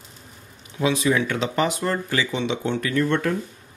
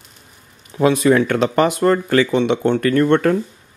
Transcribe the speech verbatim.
Once you enter the password, click on the Continue button.